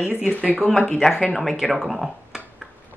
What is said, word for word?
Y si estoy con maquillaje no me quiero como